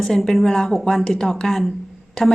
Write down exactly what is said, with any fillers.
เซ็นเป็นเวลาหกวันติดต่อกัน